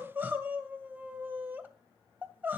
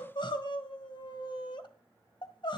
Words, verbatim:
(no speech)